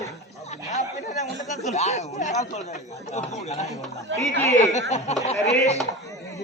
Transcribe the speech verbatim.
சொல்றேன்